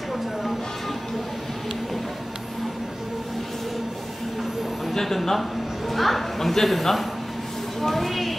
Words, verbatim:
언제 끝나? 어? 언제 끝나? 저희